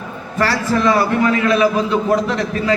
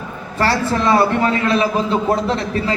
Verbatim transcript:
fans ಎಲ್ಲ ಅಭಿಮಾನಿಗಳೆಲ್ಲ ಬಂದು ಕೊಡ್ತಾರೆ ತಿನ್ನ